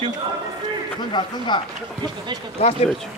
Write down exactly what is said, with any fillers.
Stânga, stânga! Lasă-te!